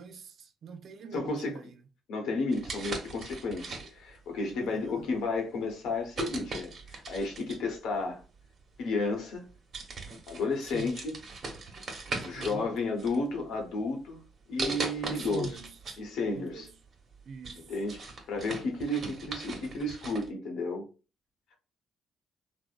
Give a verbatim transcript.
Mas não tem limite. São consequ... também, né? Não tem limite, são meio que consequências. O que, a gente vai, o que vai começar é o seguinte, né? A gente tem que testar criança, adolescente, jovem adulto, adulto e idoso, e seniors, entende? Para ver o que, que, ele, o que, que, eles, o que, que eles curtem, entendeu?